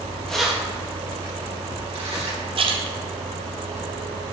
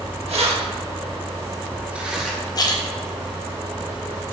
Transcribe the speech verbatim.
(no speech)